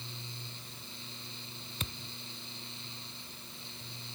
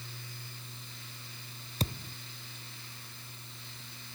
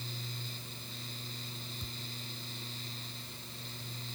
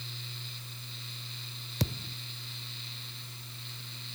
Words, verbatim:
(no speech)